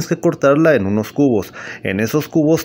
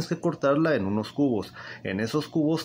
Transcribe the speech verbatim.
que cortarla en unos cubos. En esos cubos